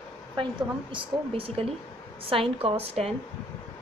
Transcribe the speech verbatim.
fine, तो हम इसको बेसिकली साइन कॉस टेन